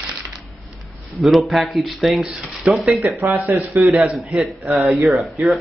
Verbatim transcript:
little packaged things. Don't think that processed food hasn't hit uh, Europe. Europe